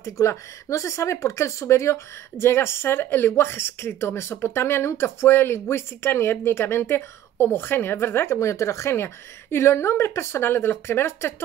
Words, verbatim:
particular. No se sabe por qué el sumerio llega a ser el lenguaje escrito. Mesopotamia nunca fue lingüística ni étnicamente homogénea, es verdad que es muy heterogénea. Y los nombres personales de los primeros textos